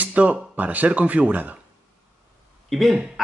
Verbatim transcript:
listo para ser configurado. Y bien,